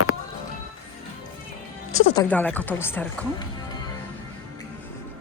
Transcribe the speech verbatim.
Co to tak daleko, to lusterko?